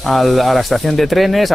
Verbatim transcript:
al, a la estación de trenes,